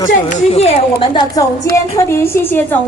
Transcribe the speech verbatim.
政之夜，我们的总监特别谢谢总。